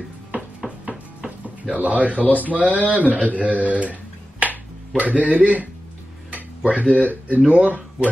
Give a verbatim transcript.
يلا هاي خلصنا من عندها. وحده الي، وحده النور،